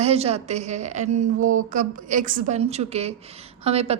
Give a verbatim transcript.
रह जाते हैं एंड वो कब एक्स बन चुके हमें पता